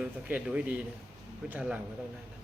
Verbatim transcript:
สังเกตดูให้ดีนะพื้นฐานหลังก็ต้องได้นะ